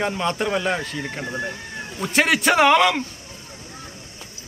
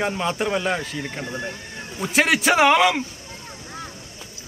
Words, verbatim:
മാത്രമല്ല ശീലിക്കേണ്ടതല്ലേ, ഉച്ചരിച്ച നാമം